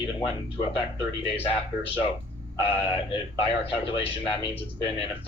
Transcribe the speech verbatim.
even went into effect thirty days after. So uh, by our calculation, that means it's been in effect